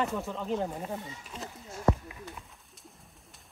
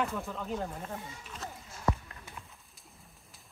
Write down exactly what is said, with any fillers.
छोड छोड अघिलाई भनेको नि